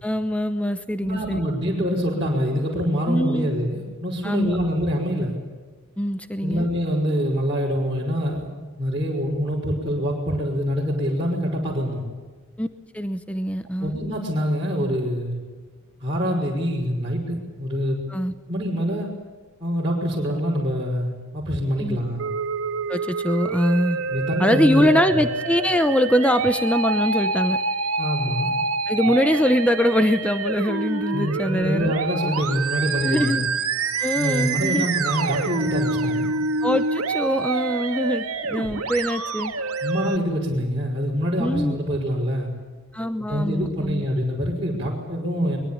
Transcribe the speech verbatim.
ஆமாமா. சரிங்க, ஆனா அவங்க சரிங்க. டேட் வேற சொல்ட்டாங்க. இதுக்கப்புறம் மாறவும் ம். முடியாது. இன்னும் ஆமா. சூழ்நிலைகள் அந்த மாரி அமையல. ம். சரிங்க. எல்லாமே வந்து நல்லாயிடும். ஏன்னா, நெறைய உ உணவுப் பொருட்கள் வாக் பண்றது, நடக்கிறது எல்லாமே கரெக்ட்டா பார்த்துருந்தோம். ம். சரிங்க, சரிங்க. ஆ. அப்போ வந்து என்னாச்சுனாங்க, ஒரு ஆறாம் தேதி நைட்டு ஒரு ஆ. பத்து மணிக்கு மேல அவங்க டாக்டர் சொல்றாங்களா, "நம்ப ஆப்ரேஷன் ம். பண்ணிக்கலாம்." அச்சச்சோ! ஆ. இந்த தண்ணி அதாவது வந்து இவ்ளோ நாள் வச்சே உங்களுக்கு வந்து ஆப்ரேஷன் தான் பண்ணணும்னு சொல்ட்டாங்க. ஆமா. இது முன்னாடியே சொல்லியிருந்தா கூட பண்ணியிருக்கலாம் போல அப்படின்னு ம். இருந்துச்சு அந்த நீங்க நேரம். அழகா சொல்ட்டீங்க. முன்னாடியே பண்ணியிருக்கலாம். என் மனைவி என்ன ம். பண்ணாங்க, டாக்டர திட்ட ஆரம்பிச்சுட்டாங்க. அச்சச்சோ! ஆ. அ அப்புறம் என்னாச்சு? "ரொம்ப நாள் இதுக்கு வச்சிருந்தீங்க. அதுக்கு முன்னாடியே ஆப்ரேஷன் ம். பண்ணிட்டு போயிருக்கலாம்ல. ஆமா, இப்ப வந்து ஆமா. எதுக்கு ம். பண்ணீங்க?" அப்படின்ன பிறகு டாக்டருக்கும்